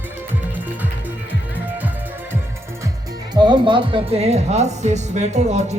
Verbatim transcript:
अब हम बात करते हैं हाथ से स्वेटर और